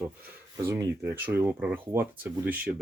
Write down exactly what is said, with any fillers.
Тобто, розумієте, якщо його прорахувати, це буде ще